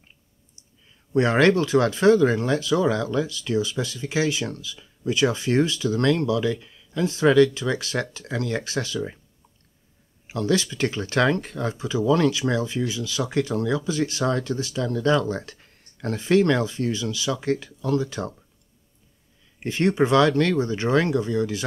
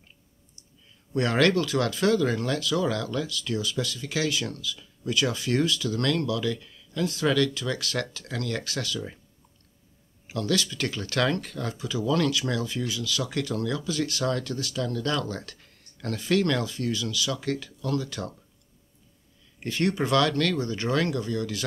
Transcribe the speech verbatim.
We are able to add further inlets or outlets to your specifications, which are fused to the main body and threaded to accept any accessory. On this particular tank, I've put a one inch male fusion socket on the opposite side to the standard outlet and a female fusion socket on the top. If you provide me with a drawing of your design